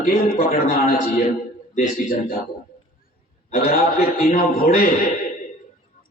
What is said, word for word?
गेंद पकड़ना आना चाहिए देश की जनता को। अगर आपके तीनों घोड़े